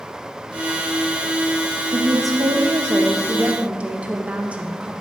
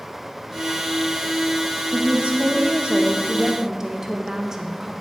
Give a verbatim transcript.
In his four years old, he went into a mountain.